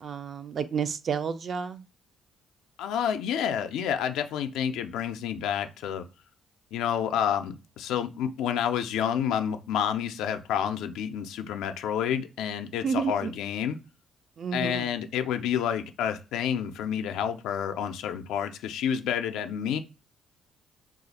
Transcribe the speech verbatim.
Um, like nostalgia? Uh, yeah, yeah, I definitely think it brings me back to, you know, um, so m when I was young, my m mom used to have problems with beating Super Metroid, and it's a hard game, Mhm. and it would be like a thing for me to help her on certain parts 'cause she was better than me.